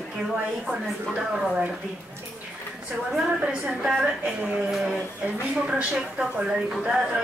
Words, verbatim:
Quedó ahí con el diputado Roberti. Se volvió a representar eh, el mismo proyecto con la diputada